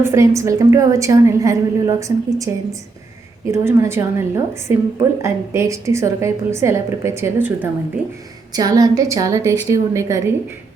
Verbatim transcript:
Friends, welcome to our channel హర్విల్ vlogs and kitchens. ఈరోజు మన ఛానల్లో సింపుల్ అండ్ టేస్టీ సొరకాయ పులుసు ఎలా ప్రిపేర్ చేయాలో చూద్దామండి. చాలా అంటే చాలా టేస్టీగా ఉండే కర్రీ.